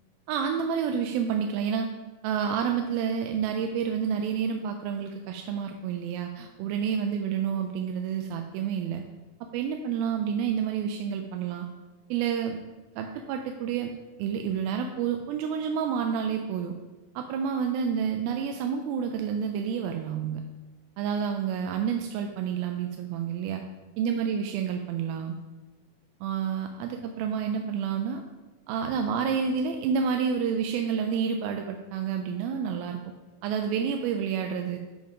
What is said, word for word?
ஆ அந்த மாரி ஒரு விஷயம் பண்ணிக்கலாம். ஏன்னா, அ ஆரம்பத்தில நெறைய பேர் வந்து நெறைய நேரம் பார்க்குறவங்களுக்கு கஷ்டமா இருக்கும் இல்லையா? உடனே வந்து விடணும் அப்படிங்கிறது சாத்தியமே இல்ல. அப்ப என்ன பண்ணலாம் அப்படின்னா, இந்த மாரி விஷயங்கள் பண்ணலாம். இல்ல கட்டுப்பாட்டுக்குடைய இல்ல இவ்வளோ நேரம் போதும். கொஞ்சம் கொஞ்சமா மாறுனாலே போதும். அப்புறமா வந்து அந்த நெறைய சமூக ஊடகத்திலருந்து வெளிய வரலாம் அவங்க. அதாவது அவங்க அன்இன்ஸ்டால் பண்ணிடலாம் அப்படின்னு சொல்லுவாங்க இல்லையா? இந்த மாரி விஷயங்கள் பண்ணலாம். ஆ அதுக்கப்புறமா என்ன பண்ணலான்னா, அ அதான் வார இறுதியில இந்த மாரி ஒரு விஷயங்கள்ல வந்து ஈடுபாடு பட்டாங்க அப்டின்னா நல்லாருக்கும். அதாவது வெளிய போய் விளையாடுறது.